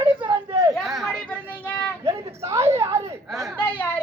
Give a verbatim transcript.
எப்படி பிறந்தீங்க? எனக்கு தாய் யாரு? தந்தை யாரு?